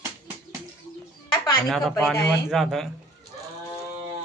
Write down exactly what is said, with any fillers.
पाणी आता पाणी मध्ये जात